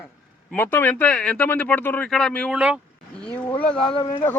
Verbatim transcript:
మొత్తం ఎంత ఎంత మంది పడుతున్నారు ఇక్కడ మీ ఊళ్ళో? ఈ ఊళ్ళో దాదాపు